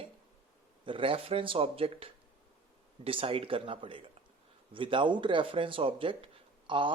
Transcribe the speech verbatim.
Reference object decide करना पड़ेगा। Without reference object